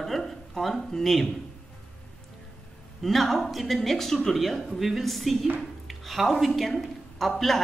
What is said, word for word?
order on name. Now in the next tutorial we will see how we can apply